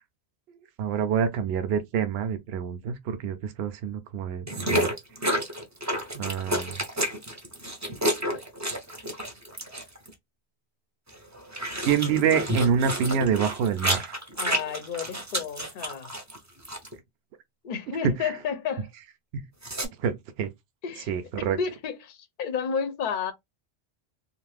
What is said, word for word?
Ahora voy a cambiar de tema de preguntas porque yo te estaba haciendo como de, de, ah, ¿quién vive en una piña debajo del mar? Ay, Bob Esponja. Ok, sí, correcto. Está muy fácil.